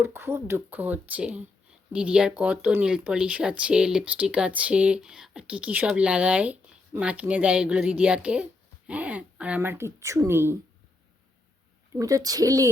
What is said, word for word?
ওর খুব দুঃখ হচ্ছে, দিদি আর কত নেল পলিশ আছে, লিপস্টিক আছে, আর কী কী সব লাগায়, মা কিনে দেয় এগুলো দিদিয়াকে, হ্যাঁ, আর আমার কিচ্ছু নেই। তুমি তো ছেলে,